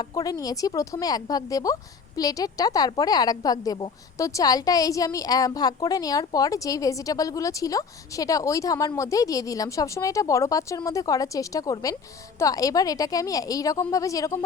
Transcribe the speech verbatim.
করে নিয়েছি, প্রথমে এক ভাগ দেব প্লেটেরটা, তারপরে আর এক ভাগ দেব। তো চালটা এই যে আমি ভাগ করে নেওয়ার পর যেই ভেজিটেবলগুলো ছিল সেটা ওই ধামার মধ্যেই দিয়ে দিলাম। সবসময় এটা বড় পাত্রের মধ্যে করার চেষ্টা করবেন। তো এবার এটাকে আমি এই রকমভাবে যেরকম